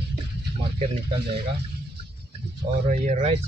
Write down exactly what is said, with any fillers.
मार कर निकल जाएगा। और ये राइट